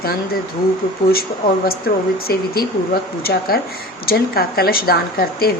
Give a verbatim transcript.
गंध, धूप, पुष्प और वस्त्रों से विधि पूर्वक पूजा कर जल का कलश दान करते हुए